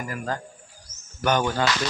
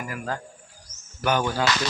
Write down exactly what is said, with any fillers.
भावना